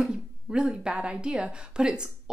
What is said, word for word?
really bad idea, but it's